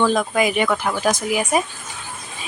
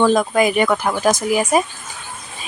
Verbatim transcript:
লগ পাই এইদৰে কথা বতৰা চলি আছে।